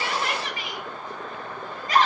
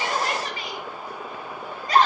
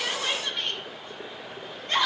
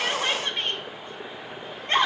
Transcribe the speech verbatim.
Stay away from me! No!